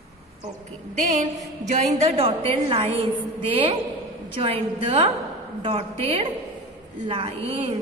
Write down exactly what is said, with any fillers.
Okay. Then join the dotted lines. Then join the dotted lines.